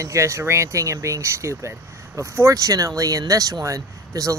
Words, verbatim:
and just ranting and being stupid. But fortunately, in this one, there's a